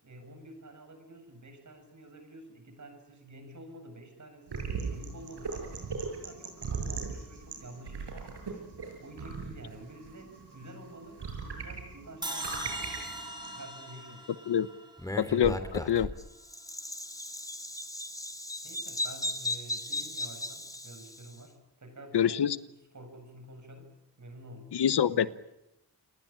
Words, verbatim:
e, on bir tane alabiliyorsun. beş tanesini yazabiliyorsun. iki tanesi işte genç olmadı. beş tanesi işte çocuk olmadı falan. Bunlar çok yanlış ve çok yanlış. Oyun değil yani. Birisi de güzel olmalı. Güzel karşılaştırmalı. Katılıyorum. Katılıyorum. Katılıyorum. Neyse ben e, deyim yavaştan. Biraz işlerim var. Tekrar görüşürüz. Spor konusunu konuşalım. Memnun oldum. İyi sohbet.